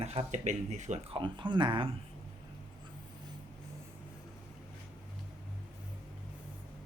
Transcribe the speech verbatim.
นะครับจะเป็นในส่วนของห้องน้ำ